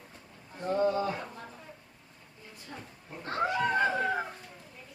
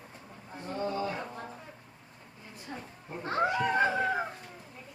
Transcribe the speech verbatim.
자.